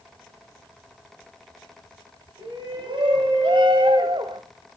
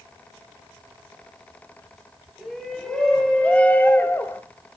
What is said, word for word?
(no speech)